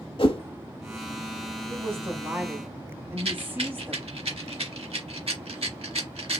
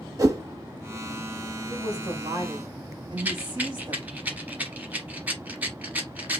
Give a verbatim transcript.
He was delighted when he sees them.